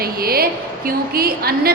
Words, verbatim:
चाहिए, क्योंकि अन्य